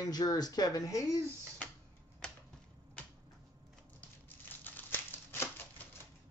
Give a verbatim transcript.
Rangers, Kevin Hayes.